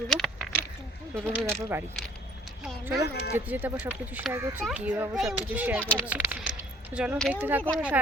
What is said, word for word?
টোটো হয়ে তারপর বাড়ি। চলো যেতে যেতে আবার সব কিছু শেয়ার করছি, গিয়ে আবার সব কিছু শেয়ার করছি। তো চলো দেখতে থাকো।